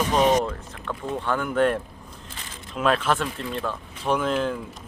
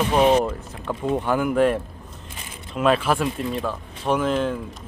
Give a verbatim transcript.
그래서 잠깐 보고 가는데 정말 가슴 뜁니다. 저는